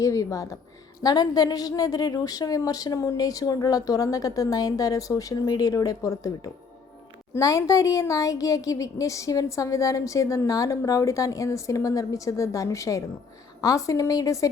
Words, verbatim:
വിവാദം. നടൻ ധനുഷിനെതിരെ രൂക്ഷ വിമർശനം ഉന്നയിച്ചുകൊണ്ടുള്ള തുറന്ന കത്ത് നയൻതാര സോഷ്യൽ മീഡിയയിലൂടെ പുറത്തുവിട്ടു. നയൻതാരയെ നായികയാക്കി വിഘ്നേഷ് ശിവൻ സംവിധാനം ചെയ്ത നാനും റൗഡിതാൻ എന്ന സിനിമ നിർമ്മിച്ചത് ധനുഷായിരുന്നു. ആ സിനിമയുടെ സെറ്റ്